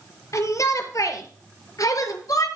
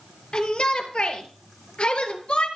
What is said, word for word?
I'm not afraid. I was born